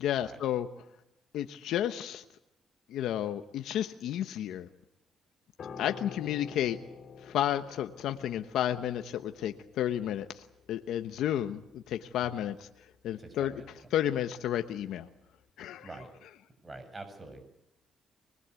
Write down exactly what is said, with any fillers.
Yeah, so it's just, you know, it's just easier. I can communicate five to something in five minutes that would take thirty minutes. In, in Zoom, it takes five minutes and Takes five thirty, minutes. thirty minutes to write the email. Right, right, absolutely.